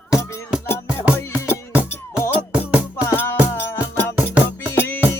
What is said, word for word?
কবির নামে হই বকুল পান আমি নবী